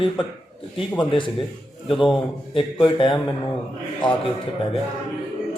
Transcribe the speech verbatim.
तीह ਬੰਦੇ ਸੀਗੇ ਜਦੋਂ ਇੱਕ ਕੋਈ ਟਾਈਮ ਮੈਨੂੰ ਆ ਕੇ ਉੱਥੇ ਪੈ ਗਿਆ